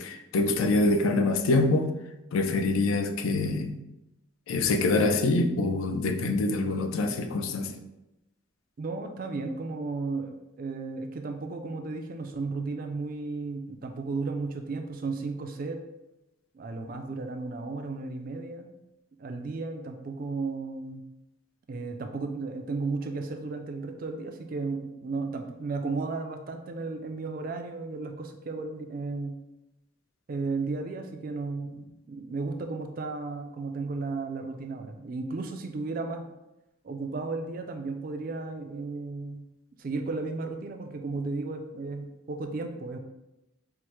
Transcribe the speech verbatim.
¿Te gustaría dedicarle más tiempo? ¿Preferirías que eh, se quedara así o depende de alguna otra circunstancia? No, está bien, como eh, es que tampoco, como te dije, no son rutinas muy, tampoco duran mucho tiempo, son cinco sets, a lo más durarán una hora, una hora y media al día, y tampoco, eh, tampoco eh, tengo mucho que hacer durante el resto del día, así que no, tam- me acomoda bastante en, el, en mis horarios y en las cosas que hago el, di- en- el día a día, así que no, me gusta cómo está, cómo tengo la, la rutina ahora. E incluso si tuviera más ocupado el día, también podría eh, seguir con la misma rutina, porque como te digo, es, es poco tiempo, es